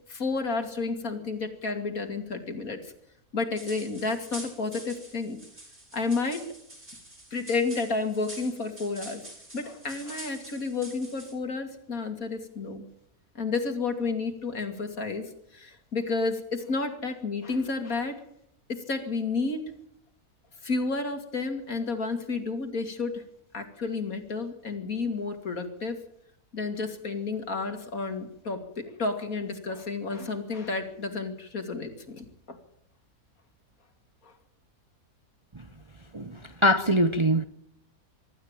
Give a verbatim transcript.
four hours doing something that can be done in thirty minutes. But again, that's not a positive thing. I might pretend that I'm working for four hours, but am I actually working for four hours? The answer is no. And this is what we need to emphasize, because it's not that meetings are bad, it's that we need fewer of them, and the ones we do, they should actually matter and be more productive than just spending hours on topic, talking and discussing on something that doesn't resonate with me. Absolutely.